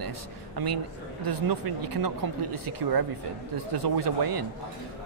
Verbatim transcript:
this. I mean, there's nothing, you cannot completely secure everything. There's, there's always a way in.